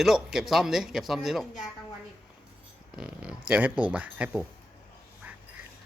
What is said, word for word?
ลูกเก็บซ่อมดิเก็บซ่อมดิลูกเก็บให้ปู่มาให้ปู่